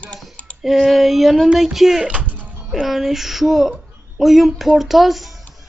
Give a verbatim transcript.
Ee, yanındaki yani şu oyun portal